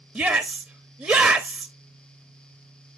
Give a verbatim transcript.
Yes! Yes!